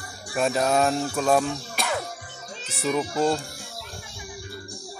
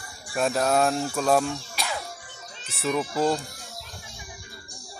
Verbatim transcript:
keadaan kolam Kisurupo